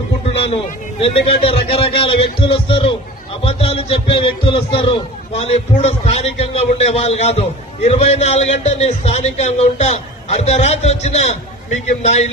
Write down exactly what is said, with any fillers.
అనుకుంటున్నాను. ఎందుకంటే రకరకాల వ్యక్తులు వస్తారు, అబద్ధాలు చెప్పే వ్యక్తులు వస్తారు. వాళ్ళు ఎప్పుడు స్థానికంగా ఉండే వాళ్ళు కాదు. ఇరవై నాలుగు గంటలు నేను స్థానికంగా ఉంటా. అర్ధరాత్రి వచ్చినా మీకు నా